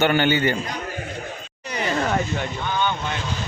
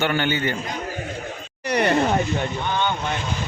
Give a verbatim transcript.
ને લીધે